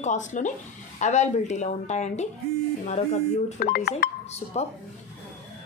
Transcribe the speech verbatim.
కాస్ట్లోనే అవైలబిలిటీలో ఉంటాయండి. మరొక బ్యూటిఫుల్ డిజైన్, సూపర్.